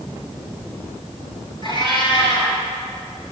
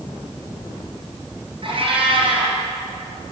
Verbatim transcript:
(no speech)